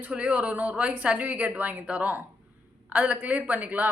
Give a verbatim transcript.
சொல்லி ஒரு நூறுரூவாய்க்கு சர்டிஃபிகேட் வாங்கி தரோம், அதில் கிளியர் பண்ணிக்கலாம்